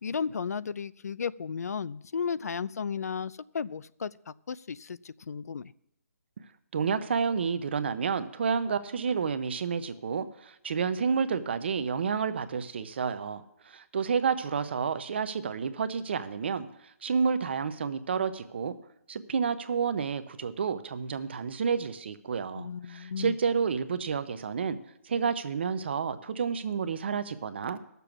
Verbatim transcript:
이런 변화들이 길게 보면 식물 다양성이나 숲의 모습까지 바꿀 수 있을지 궁금해. 농약 사용이 늘어나면 토양과 수질 오염이 심해지고 주변 생물들까지 영향을 받을 수 있어요. 또 새가 줄어서 씨앗이 널리 퍼지지 않으면 식물 다양성이 떨어지고 숲이나 초원의 구조도 점점 단순해질 수 있고요. 음, 실제로 일부 지역에서는 새가 줄면서 토종 식물이 사라지거나